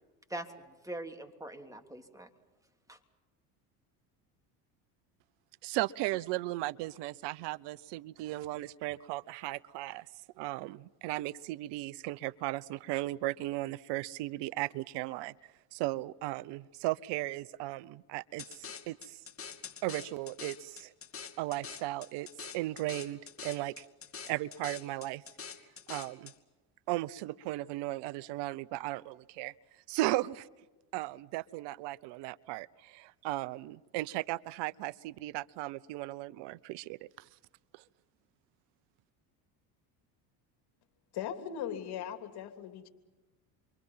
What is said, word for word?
That's very important in that placement. Self-care is literally my business. I have a C B D and wellness brand called The High Class, um, and I make C B D skincare products. I'm currently working on the first C B D acne care line. So um, self-care is um, it's it's a ritual. It's a lifestyle. It's ingrained in like every part of my life, um, almost to the point of annoying others around me, but I don't really care. So um, definitely not lacking on that part. Um, and check out the high class C B D dot com if you want to learn more. Appreciate it. Definitely, yeah, I would definitely be